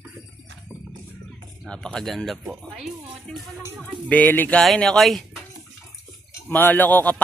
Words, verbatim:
Napakaganda po. Beli kain eh, koy. Mahal ako kapag